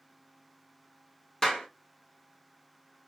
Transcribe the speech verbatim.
(no speech)